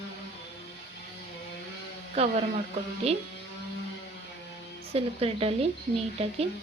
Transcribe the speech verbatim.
cover ಮಾಡ್ಕೊಬಿಟ್ಟು silk ಥ್ರೆಡ್ಡಲ್ಲಿ ನೀಟಾಗಿ